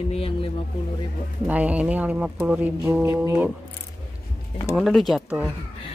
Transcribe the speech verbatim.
Ini yang lima puluh ribu. Nah, yang ini yang lima puluh ribu. Kemudian aduh jatuh.